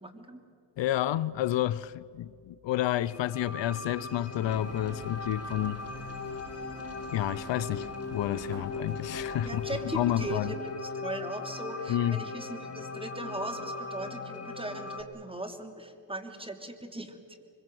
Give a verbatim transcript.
machen kann? Ja, also, oder ich weiß nicht, ob er es selbst macht oder ob er das irgendwie von, ja, ich weiß nicht, wo er das her hat eigentlich. Ja, Muss ich auch mal ChatGPT fragen. finde ich toll. Auch so, wenn ich Hm. wissen will, das dritte Haus, was bedeutet Jupiter im dritten Haus, dann frage ich ChatGPT.